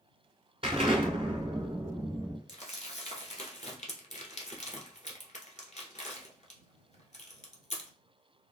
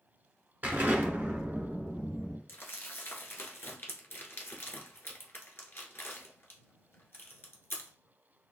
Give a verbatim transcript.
(no speech)